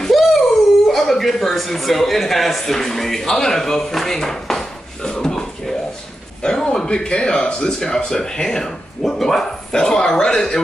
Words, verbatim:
Woo! I'm a good person, so it has to be me. I'm gonna vote for me. No, I'm voting Chaos. Everyone with Big Chaos. This guy said ham. What the? What? That's why I read it. It